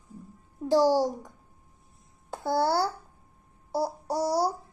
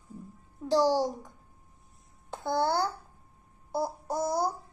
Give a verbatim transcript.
Dog. P O O